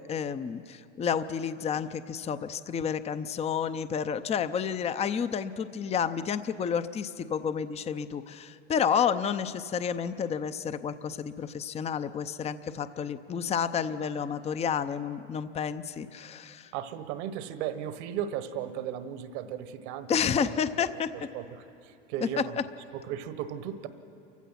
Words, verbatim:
ehm, la utilizza anche, che so, per scrivere canzoni, per, cioè voglio dire, aiuta in tutti gli ambiti, anche quello artistico, come dicevi tu, però non necessariamente deve essere qualcosa di professionale, può essere anche fatto, usata a livello amatoriale, non, non pensi? Assolutamente sì, beh, mio figlio che ascolta della musica terrificante, che io sono cresciuto con tutta